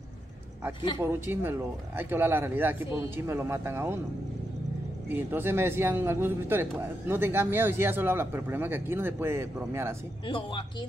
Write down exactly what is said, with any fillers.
Aquí por un chisme, lo, hay que hablar la realidad, aquí sí. por un chisme lo matan a uno. Y entonces me decían algunos suscriptores, pues, no tengas miedo y si ella solo habla, pero el problema es que aquí no se puede bromear así. No, aquí